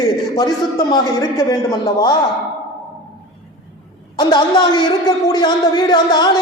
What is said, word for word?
பரிசுத்தமாக இருக்க வேண்டும் அல்லவா? அந்த அல்லாஹ் இருக்கக்கூடிய அந்த வீடு, அந்த ஆலயம்